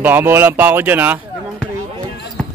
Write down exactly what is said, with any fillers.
Baka mawalan pa ako dyan ha.